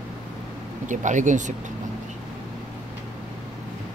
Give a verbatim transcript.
이게 맑은 숲.